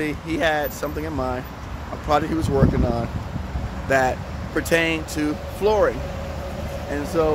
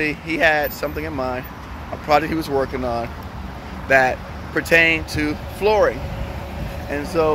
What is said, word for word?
He had something in mind, a project he was working on that pertained to flooring. And so